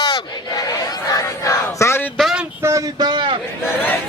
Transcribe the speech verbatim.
సాధిద్దాం సాధిద్దాం